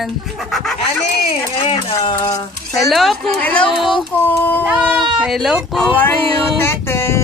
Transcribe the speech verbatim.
Ali, hello. Hello, Kuku. Hello, Kuku. Hello, Kuku. How are you, Tete?